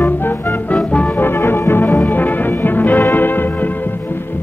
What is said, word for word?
(no speech)